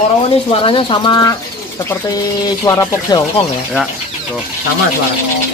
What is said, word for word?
Oro ini suaranya sama seperti suara Foxy Hongkong ya? Ya, tuh. Sama suara.